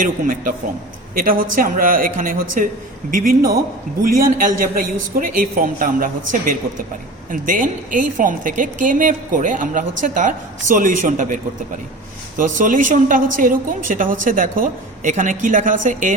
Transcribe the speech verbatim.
এরকম একটা ফর্ম। এটা হচ্ছে আমরা এখানে হচ্ছে বিভিন্ন বুলিয়ান অ্যালজেব্রা ইউজ করে এই ফর্মটা আমরা হচ্ছে বের করতে পারি। দেন এই ফর্ম থেকে কে ম্যাপ করে আমরা হচ্ছে তার সলিউশনটা বের করতে পারি। তো সলিউশনটা হচ্ছে এরকম, সেটা হচ্ছে দেখো এখানে কি লেখা আছে,